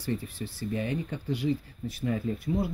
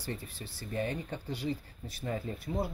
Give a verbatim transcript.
в свете все себя, и они как-то жить начинают легче. Можно